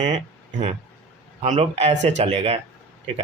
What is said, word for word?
हैं, हम लोग ऐसे चले गए।